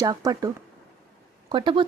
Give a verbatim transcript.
Jackpot కొట్టబోతుంది.